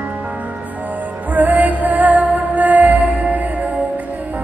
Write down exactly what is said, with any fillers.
(no speech)